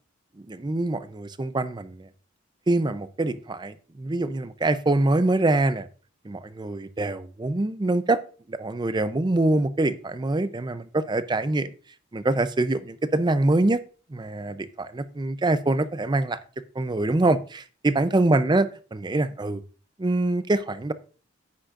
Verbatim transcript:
Những mọi người xung quanh mình nè, khi mà một cái điện thoại, ví dụ như là một cái iPhone mới mới ra nè, thì mọi người đều muốn nâng cấp, để mọi người đều muốn mua một cái điện thoại mới để mà mình có thể trải nghiệm, mình có thể sử dụng những cái tính năng mới nhất mà điện thoại nó cái iPhone nó có thể mang lại cho con người, đúng hông? Thì bản thân mình á, mình nghĩ rằng, ừ, ừm, cái khoản đ